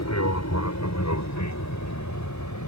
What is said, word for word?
They are reported to be of